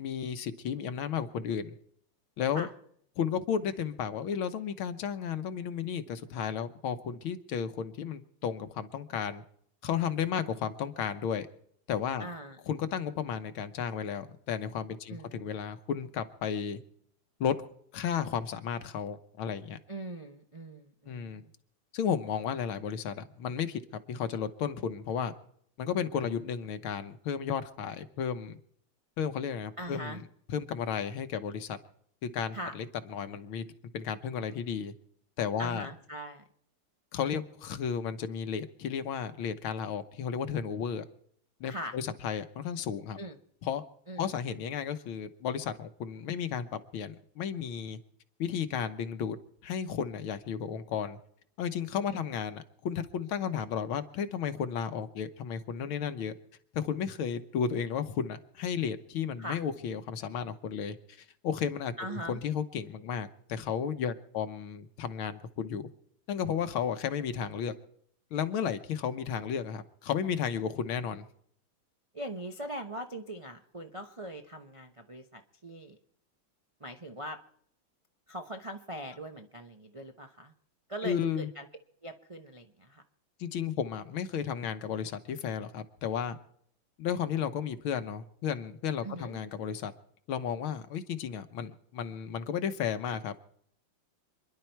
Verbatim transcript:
มีสิทธิ มีอำนาจมากกว่าคนอื่น แล้วค่ะ คุณก็พูดได้เต็มปากว่า เฮ้ย เราต้องมีการจ้างงาน ต้องมีนู่นมีนี่ แต่สุดท้ายแล้วพอคุณที่เจอคนที่มันตรงกับความต้องการ เขาทำได้มากกว่าความต้องการด้วย แต่ว่าอา คุณก็ตั้งงบประมาณในการจ้างไว้แล้ว แต่ในความเป็นจริงพอถึงเวลาคุณกลับไปลดค่าความสามารถเขา อะไรอย่างเงี้ย อืม อือืม ม ๆ ซึ่งผมมองว่าหลาย ๆ บริษัทอะ มันไม่ผิดครับที่เขาจะลดต้นทุน เพราะว่ามันก็เป็นกลยุทธ์หนึ่งในการเพิ่มยอดขาย เพิ่ม เพิ่ม เขาเรียกอะไรนะ อะเพิ่ม ฮะ เพิ่มกำไรให้แก่บริษัท คือการค่ตัดเล็กะ ตัดน้อยมันมี มันเป็นการเพิ่มกำไรที่ดี แต่วอ่า ะฮะ ใช่ เขาเรียก คือมันจะมีเรตที่เรียกว่า เรตการลาออกที่เขาเรียกว่า เทิร์นโอเวอร์ อะ ในค่บริะ ษัทไทยอะค่อนข้างสูงครัอบ ืม เพราะ เพราะสาอืม เหตุง่าย ๆ ก็คือบริษัทของคุณไม่มีการปรับเปลี่ยน ไม่มีวิธีการดึงดูดให้คนน่ะอยากจะอยู่กับองค์กร เอาจริง ๆ เข้ามาทำงานน่ะ คุณ ท คุณตั้งคำถามตลอดว่า เฮ้ย ทำไมคนลาออกเยอะ ทำไมคนโน่นนี่นั่นเยอะ แต่คุณไม่เคยดูตัวเองเลยว่า คุณน่ะให้เรตที่มันค่ไม่โอะ เคกับความสามารถของคุณเลย โอเค มันอาจจอะะมีฮคนที่ะ เขาเก่งมาก ๆ แต่เขายอมทำงานกับคุณอยู่ นั่นก็เพราะว่าเขาอะแค่ไม่มีทางเลือก แล้วเมื่อไหร่ที่เขามีทางเลือกอะครับ เขาไม่มีทางอยู่กับคุณแน่นอน อย่างงี้แสดงว่าจริง ๆ อะ คุณก็เคยทำงานกับบริษัทที่ หมายถึงว่า เขาค่อนข้างแฟร์ด้วยเหมือนกัน ไรงี้ด้วยหรือเปล่าคะ? ก็เคลือ อเกิดการเปรียบเทียบขึ้น อะไรอย่างเงี้ยค่ะ จริง ๆ ผมอะไม่เคยทำงานกับบริษัทที่แฟร์หรอกครับ แต่ว่าด้วยความที่เราก็มีเพื่อนเนาะ เพื่อน เพื่อนเรากอือ็ฮทึ ำงานกับบริษัท เรามองว่า เฮ้ย จริง ๆ อะ มัน มัน มันก็ไม่ได้แฟร์มากครับ